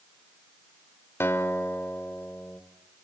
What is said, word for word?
(no speech)